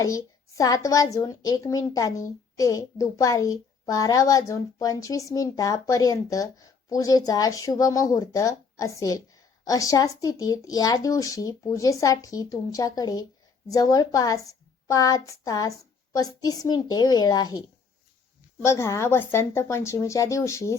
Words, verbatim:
सकाळी सात वाजून एक मिनिटांनी ते दुपारी बारा वाजून पंचवीस मिनिटांपर्यंत पूजेचा शुभ मुहूर्त असेल। अशा स्थितीत या दिवशी पूजेसाठी तुमच्याकडे जवळपास पाच तास पस्तीस मिनिटे वेळ आहे। बघा, वसंत पंचमीच्या दिवशी